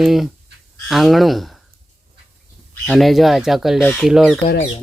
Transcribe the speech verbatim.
આંગણું અને જો આ ચકલીઓ કિલોલ કરે છે.